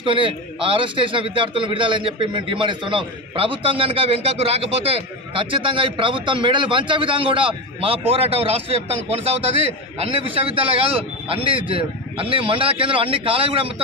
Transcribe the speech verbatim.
తీసుకొని అరెస్ట్ చేసిన విద్యార్థులను విడుదలని చెప్పి మేము డిమాండ్ ఇస్తున్నాం. ప్రభుత్వం కనుక వెనుకకు రాకపోతే ఖచ్చితంగా ఈ ప్రభుత్వం మెడలు వంచే విధంగా కూడా మా పోరాటం రాష్ట్ర వ్యాప్తంగా కొనసాగుతుంది. అన్ని విశ్వవిద్యాలయాలు కాదు, అన్ని అన్ని మండల కేంద్రాలు, అన్ని కాలేజీలు కూడా మొత్తం